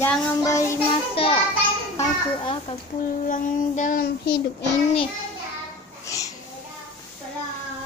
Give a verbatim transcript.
Jangan beri masa aku akan pulang dalam hidup ini.